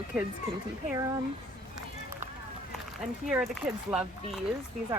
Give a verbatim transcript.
Kids can compare them. And here the kids love these. These are